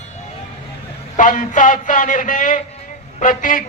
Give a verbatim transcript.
पंचाचा निर्णय प्रति